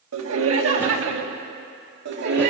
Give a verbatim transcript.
(no speech)